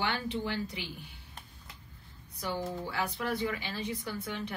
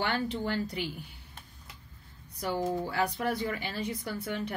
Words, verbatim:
one, two and three. So as far as your energy is concerned,